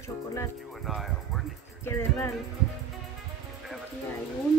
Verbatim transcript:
chocolate, que de mal. Aquí hay uno.